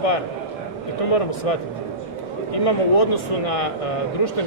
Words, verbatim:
stvar, i to moramo shvatiti, imamo u odnosu na uh, društvene